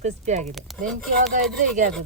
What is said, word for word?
Crispy ಆಗಿದೆ. ಬೆಂಕಿ ಇವಾಗ ಇದ್ರೆ ಹೀಗೆ ಆಗುತ್ತೆ.